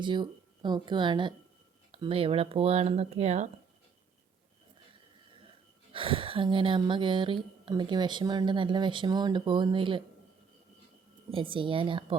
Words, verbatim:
ബിജു നോക്കുവാണ് അമ്മ എവിടെ പോവുകയാണെന്നൊക്കെയാണ്. അങ്ങനെ അമ്മ കയറി. അമ്മയ്ക്ക് വിഷമമുണ്ട്, നല്ല വിഷമമുണ്ട് പോകുന്നതിൽ. ചെയ്യാനാ